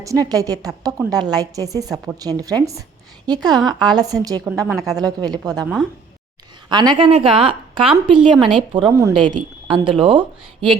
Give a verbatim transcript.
నచ్చినట్లయితే తప్పకుండా లైక్ చేసి సపోర్ట్ చేయండి ఫ్రెండ్స్. ఇక ఆలస్యం చేయకుండా మన కథలోకి వెళ్ళిపోదామా. అనగనగా కాంపిల్యం అనే పురం ఉండేది. అందులో